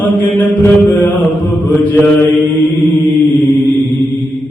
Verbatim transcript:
ਮੰਗਨ ਪ੍ਰਭ ਆਪ ਬੁਝਾਈ।